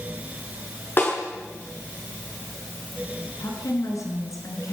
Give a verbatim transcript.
How can lesbians